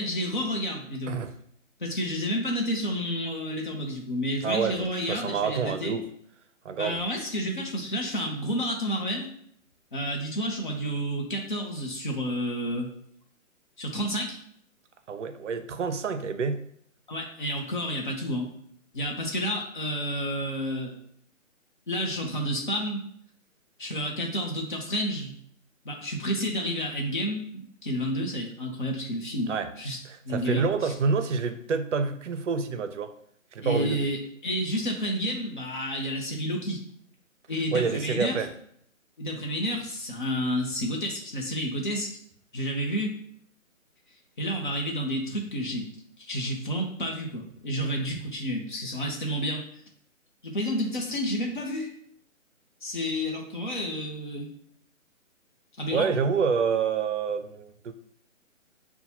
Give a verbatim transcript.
Je les re-regarde plutôt. Parce que je les ai même pas notés sur mon euh, Letterboxd du coup. Mais il faudrait ah ouais, que je les re-regarde. Un marathon, hein, euh, en fait, ce que je vais faire, je pense que là, je fais un gros marathon Marvel. Euh, Dis-toi, je suis rendu au quatorze sur, euh, sur trente-cinq. Ah ouais, ouais, trente-cinq, eh ben. Ouais, et encore, il n'y a pas tout. Hein. Y a, parce que là, euh, là, je suis en train de spam. Je suis à quatorze Doctor Strange. Bah, je suis pressé d'arriver à Endgame, qui est le vingt-deux. Ça va être incroyable parce que le film. Ouais. Juste ça fait longtemps. Je me demande si je l'ai peut-être pas vu qu'une fois au cinéma, tu vois. Je l'ai pas revu. Et, et juste après Endgame, bah, il y a la série Loki. Et ouais, il y a des séries après. Et d'après Maynard, c'est grotesque. La série est grotesque. J'ai jamais vu. Et là, on va arriver dans des trucs que j'ai vraiment pas vu, quoi. Et j'aurais dû continuer parce que ça reste tellement bien. Par exemple, Doctor Strange, j'ai même pas vu. C'est alors qu'en vrai. Euh... Ah, ouais, j'avoue. Euh... De...